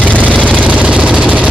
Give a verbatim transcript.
(no speech)